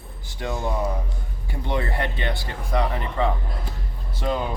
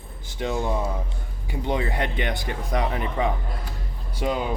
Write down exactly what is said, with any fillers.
still uh, can blow your head gasket without any problem. So